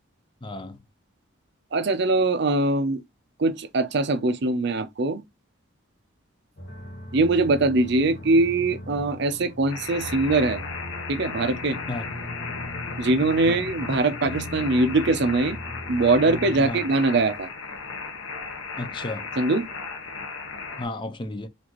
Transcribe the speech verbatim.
हाँ। अच्छा चलो, अम, कुछ अच्छा सा पूछ लूँ मैं आपको। ये मुझे बता दीजिए कि अ, ऐसे कौन से सिंगर है, ठीक है, भारत के, हाँ। जिन्होंने हाँ। भारत पाकिस्तान युद्ध के समय बॉर्डर पे जाके हाँ। गाना गाया था। अच्छा। संधू। हाँ, ऑप्शन दीजिए।